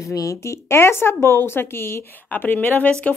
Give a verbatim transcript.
vinte. Essa bolsa aqui, a primeira vez que eu